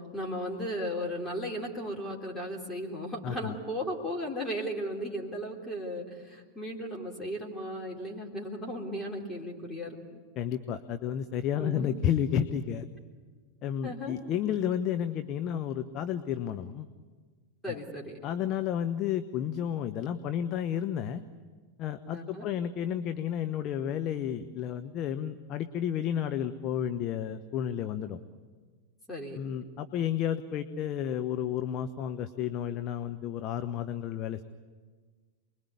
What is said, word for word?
நம்ம வந்து ஒரு நல்ல இணக்கம் உருவாக்குறதுக்காக செய்வோம். ஆனா ஆமா. போக, போக அந்த வேலைகள் வந்து எந்த அளவுக்கு மீண்டும் நம்ம செய்றோமா? இல்லையாங்கிறது தான் உண்மையான கேள்விக்குறியா இருக்கு. கண்டிப்பா. அது வந்து சரியான அந்த ம்ஹ்ம். கேள்வி கேட்டீங்க. ம் ஆஹ. எ எங்கள்து வந்து என்னன்னு கேட்டீங்கன்னா, ஒரு காதல் திருமணம். சரி, சரி. அதனால வந்து கொஞ்சம் இதெல்லாம் பண்ணின்னு தான் இருந்தேன். அ ஆஹ. அதுக்கப்புறம் எனக்கு என்னன்னு கேட்டீங்கன்னா, என்னுடைய வேலையில வந்து ம் அடிக்கடி வெளிநாடுகள் போ வேண்டிய சூழ்நிலை வந்துடும். சரி. ம் அப்ப எங்கேயாவது போயிட்டு ஒரு 1 மாசம் அங்க செய்யணும். இல்லன்னா வந்து ஒரு ஆறு மாதங்கள் வேலை